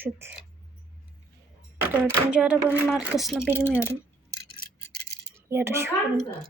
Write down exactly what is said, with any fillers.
Çünkü dördüncü arabanın markasını bilmiyorum. Yarış filmi.